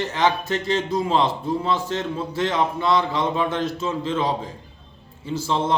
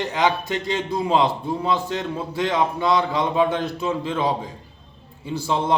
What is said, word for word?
এক থেকে দু মাস দু মাসের মধ্যে আপনার গালব্লাডার স্টোন বের হবে ইনশাল্লাহ।